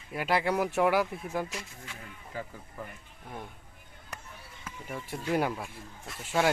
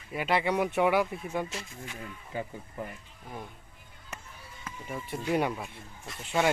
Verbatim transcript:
এটা কেমন চওড়া দেখি দেন তো। হ্যাঁ এটা হচ্ছে দুই নাম্বার। আচ্ছা সরাই